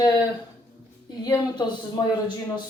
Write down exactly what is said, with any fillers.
Jemy to z moją rodziną.